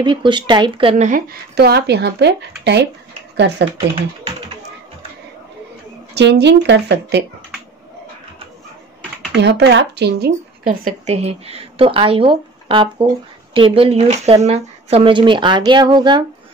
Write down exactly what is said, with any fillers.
भी कुछ टाइप करना है तो आप यहाँ पे टाइप कर सकते हैं, चेंजिंग कर सकते, यहाँ पर आप चेंजिंग कर सकते हैं। तो आई होप आपको टेबल यूज करना समझ में आ गया होगा।